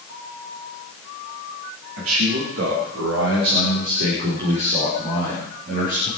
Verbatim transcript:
And she looked up, her eyes unmistakably sought mine, and her